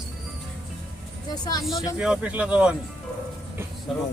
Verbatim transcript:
जसं आंदोलन ऑफिसला जाऊ आम्ही सर्व